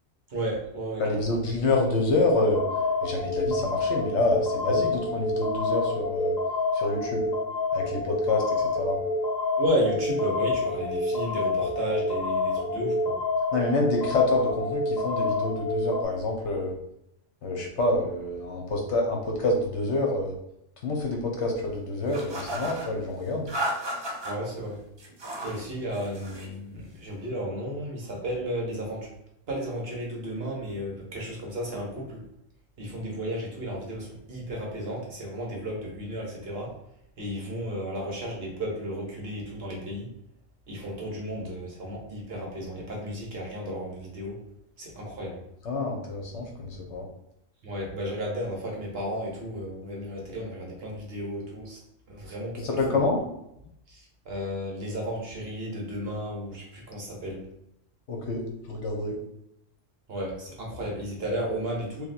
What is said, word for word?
Ouais, ouais, ouais, Faire les vidéos clairement. d'une heure, deux heures, euh, jamais de la vie ça marchait, mais là, c'est basique de trouver une vidéo de douze heures sur, euh, sur YouTube, avec les podcasts, et cetera. Ouais, YouTube, euh, bah oui, tu peux regarder des films, des reportages, des, des trucs de ouf, quoi. Non, mais même des créateurs de contenu qui font des vidéos de deux heures, par exemple, euh, euh, je sais pas, euh, un, posta- un podcast de deux heures, euh, tout le monde fait des podcasts, tu vois, de deux heures, et ça marche, tu vois, les gens regardent. Ouais, c'est vrai. Et aussi, euh, j'ai oublié leur nom, ils s'appellent euh, les aventures, pas les aventuriers de demain, mais euh, quelque chose comme ça, c'est un couple. Ils font des voyages et tout, et leurs vidéos sont hyper apaisantes, et c'est vraiment des vlogs de une heure, et cetera. Et ils vont euh, à la recherche des peuples reculés et tout dans les pays. Ils font le tour du monde, euh, c'est vraiment hyper apaisant. Il n'y a pas de musique, il n'y a rien dans leurs vidéos. C'est incroyable. Ah, intéressant, je connaissais pas. Ouais, bah j'ai regardé la dernière fois avec mes parents et tout, euh, on avait mis à la télé, on avait regardé plein de vidéos et tout, c'est vraiment Ça trop s'appelle trop. comment? Euh, les aventuriers de demain, ou je sais plus comment ça s'appelle. Ok, je regarderai. Ouais, c'est incroyable. Ils étaient allés à Oman et tout,